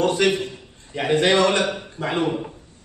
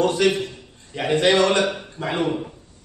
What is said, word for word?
فور سيفتي، يعني زي ما اقول لك معلومه